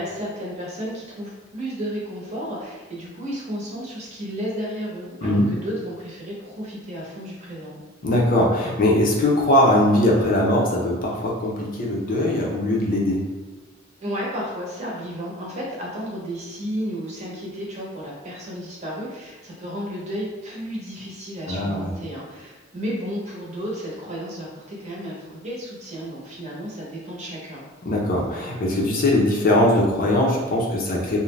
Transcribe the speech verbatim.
certaines personnes qui trouvent plus de réconfort et du coup, ils se concentrent sur ce qu'ils laissent derrière eux, Mmh alors que mh. d'autres vont préférer profiter à fond du présent. D'accord. Mais est-ce que croire à une vie après la mort, ça peut parfois compliquer le deuil au lieu de l'aider? Ouais, parfois, ça arrive, hein. En fait, attendre des signes ou s'inquiéter, tu vois, pour la personne disparue, ça peut rendre le deuil plus difficile à Ah ouais. surmonter, hein. Mais bon, pour d'autres, cette croyance va apporter quand même un vrai soutien. Donc finalement, ça dépend de chacun. D'accord. Parce que tu sais, les différences de croyances, je pense que ça crée